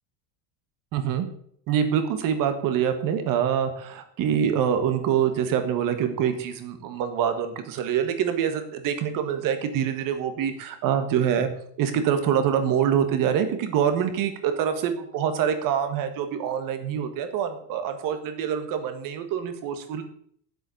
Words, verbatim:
हुँ, हुँ। जी, बिल्कुल सही बात बोली आपने अ, कि अ, उनको जैसे आपने बोला कि उनको एक चीज़ म मँगवा दो, उनकी तसल्ली हो। लेकिन अभी ऐसा देखने को मिलता है कि धीरे-धीरे वो भी अ, जो है इसकी तरफ थोड़ा-थोड़ा मोल्ड होते जा रहे हैं क्योंकि गवर्नमेंट की तरफ से ब बहुत सारे काम हैं जो अभी ऑनलाइन ही होते हैं। तो अन अनफॉर्चुनेटली अगर उनका मन नहीं हो तो उन्हें फ़ोर्सफुल